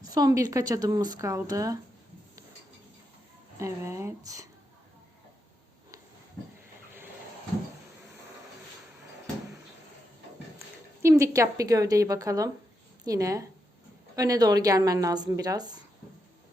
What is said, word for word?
Son birkaç adımımız kaldı. Evet. Dimdik yap bir gövdeyi bakalım. Yine öne doğru gelmen lazım biraz.